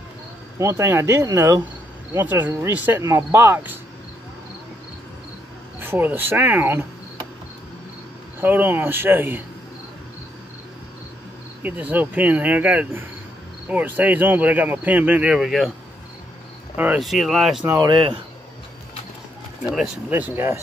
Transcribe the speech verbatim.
One thing I didn't know, once I was resetting my box for the sound, hold on, I'll show you. Get this little pin here. I got it where it stays on, but I got my pin bent. There we go. Alright, see the lights and all that. Now listen, listen guys.